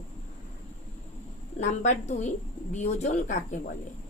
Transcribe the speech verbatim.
Number দুই, বিয়োজন কাকে বলে?